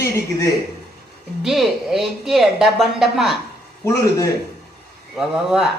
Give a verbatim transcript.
இடிக்குது. D D டபண்டமா குளிருது. வா வா வா